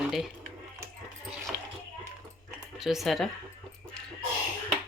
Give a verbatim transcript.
అండి. చూసారా